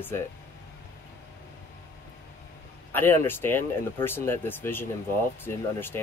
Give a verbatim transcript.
is that I didn't understand, and the person that this vision involved didn't understand